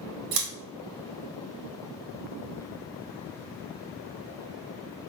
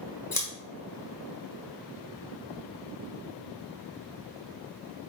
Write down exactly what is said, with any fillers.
(no speech)